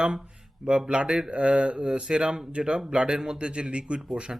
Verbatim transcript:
সেরাম বা ব্লাডের সেরাম যেটা ব্লাডের মধ্যে যে লিকুইড পোর্শনটা